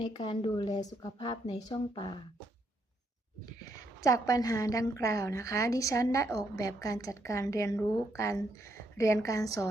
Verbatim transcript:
ในการดูแลสุขภาพในช่องปากจากปัญหาดังกล่าวนะคะดิฉันได้ออกแบบการจัดการเรียนรู้การเรียนการสอน